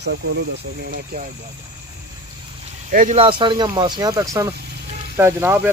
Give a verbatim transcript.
सबको दसो कि क्या बात है। ये जलास साड़ियां मासियां तक सन ते जनाब